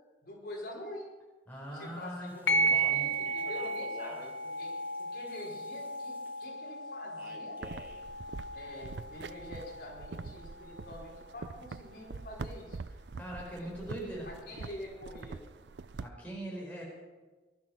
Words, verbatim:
do coisa ruim. Ah, se passa em entendeu? Ninguém sabe. Porque energia, o que, que, que ele fazia é, energeticamente, espiritualmente, para conseguir fazer isso? Caraca, é muito doideira. A quem ele recorria? A quem ele é?